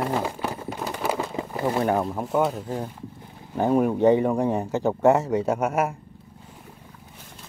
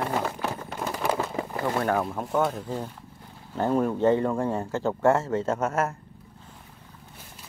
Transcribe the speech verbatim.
Không khi nào mà không có thì nãy nguyên một giây luôn cả nhà, cái chục cái bị ta phá.